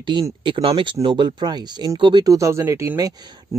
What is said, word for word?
economics Nobel prize, इनको भी दो हज़ार अठारह में